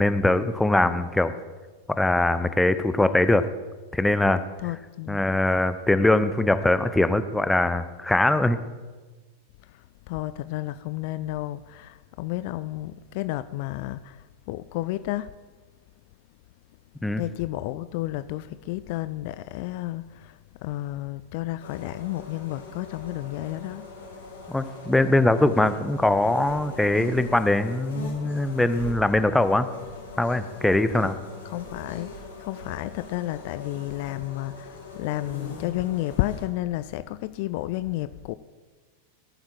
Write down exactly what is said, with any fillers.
nên tớ cũng không làm kiểu gọi là mấy cái thủ thuật đấy được. Thế nên là Thật. ờ, tiền lương thu nhập tớ nó chỉ ở mức gọi là khá thôi. Thôi thật ra là không nên đâu. Ông biết ông cái đợt mà vụ Covid á, Ừ. ngay chi bộ của tôi là tôi phải ký tên để ờ, cho ra khỏi đảng một nhân vật có trong cái đường dây đó đó. Ôi, bên bên giáo dục mà cũng có cái liên quan đến bên làm bên đấu thầu á, sao ấy, kể đi xem nào. Không phải, không phải, thật ra là tại vì làm ờ, làm cho doanh nghiệp á, cho nên là sẽ có cái chi bộ doanh nghiệp của